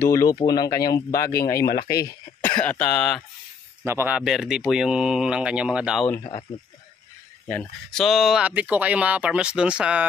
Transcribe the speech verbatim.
dulo po ng kanyang baging ay malaki at uh, napaka-berde po yung ng kanyang mga daon. At yan. So update ko kayo mga farmers doon sa